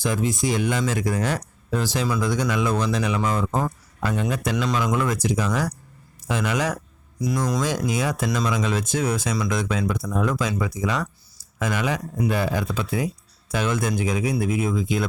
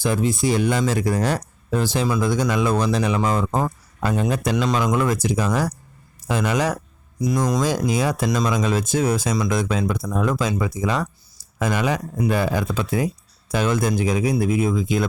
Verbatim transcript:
Service எல்லாமே இருக்குதுங்க. விவசாயம் பண்ணுறதுக்கு நல்ல உகந்த நிலமாகவும் இருக்கும். அங்கங்கே தென்னை மரங்களும் வச்சுருக்காங்க. அதனால் இன்னுமே நீங்கள் தென்னை மரங்கள் வச்சு விவசாயம் பண்ணுறதுக்கு பயன்படுத்தினாலும் பயன்படுத்திக்கலாம். அதனால் இந்த இடத்த பற்றி தகவல் தெரிஞ்சுக்கிறதுக்கு இந்த வீடியோவுக்கு கீழே